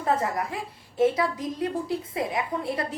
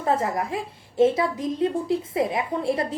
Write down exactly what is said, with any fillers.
জায়গা। হ্যাঁ, এইটা দিল্লি বুটিক্সের, এখন এটা